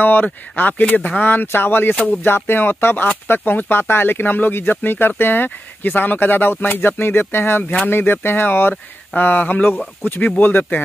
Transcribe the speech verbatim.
और आपके लिए धान चावल ये सब उपजाते हैं और तब आप तक पहुंच पाता है। लेकिन हम लोग इज्जत नहीं करते हैं, किसानों का ज़्यादा उतना इज्जत नहीं देते हैं, ध्यान नहीं देते हैं और आ, हम लोग कुछ भी बोल देते हैं।